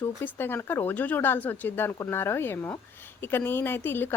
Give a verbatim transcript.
చూపిస్తే కనుక రోజు చూడాల్సి వచ్చిద్ది అనుకున్నారో ఏమో. ఇక నేనైతే ఇల్లు